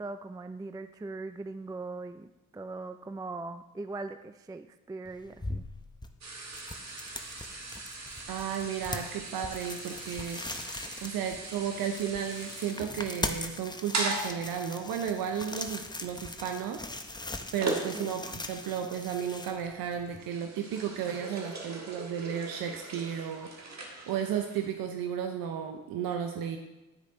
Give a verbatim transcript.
todo como el literature gringo y todo como igual de que Shakespeare y así. Ay, mira, qué padre, porque, o sea, como que al final siento que son cultura general, ¿no? Bueno, igual los, los hispanos, pero pues no, por ejemplo, pues a mí nunca me dejaron de que lo típico que veías en las películas de leer Shakespeare o, o esos típicos libros no, no los leí.